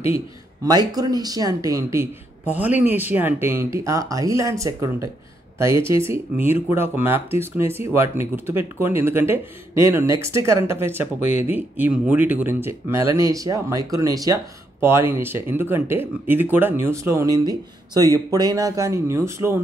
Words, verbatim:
ఏంటి, మైక్రోనేషియా అంటే ఏంటి, పాలినేషియా అంటే ఏంటి, ఆ ఐలాండ్స్ ఎక్కడుంటాయి. దయచేసి మీరు కూడా ఒక మ్యాప్ తీసుకునేసి వాటిని గుర్తుపెట్టుకోండి. ఎందుకంటే నేను నెక్స్ట్ కరెంట్ అఫైర్స్ చెప్పబోయేది ఈ మూడిటి గురించి, మెలనేషియా, మైక్రోనేషియా, పాలినేషియా. ఎందుకంటే ఇది కూడా న్యూస్లో ఉన్నింది. సో ఎప్పుడైనా కానీ న్యూస్లో